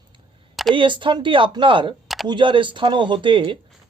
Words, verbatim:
এই স্থানটি আপনার পূজার স্থানও হতে